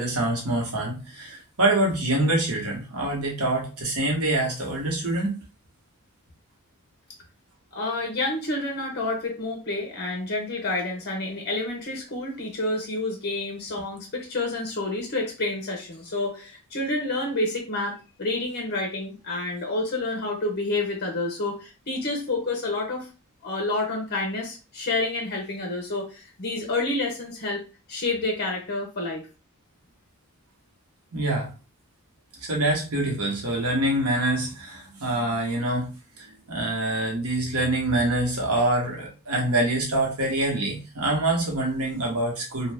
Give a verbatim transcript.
This sounds more fun. What about younger children? Are they taught the same way as the older student? Uh, young children are taught with more play and gentle guidance, and in elementary school, teachers use games, songs, pictures, and stories to explain sessions. So, children learn basic math, reading, and writing, and also learn how to behave with others. So, teachers focus a lot of a lot on kindness, sharing, and helping others. So, these early lessons help shape their character for life. Yeah, so that's beautiful. So learning manners, uh, you know, uh, these learning manners are and values start very early. I'm also wondering about school